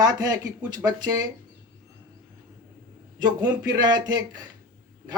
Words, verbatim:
बात है कि कुछ बच्चे जो घूम फिर रहे थे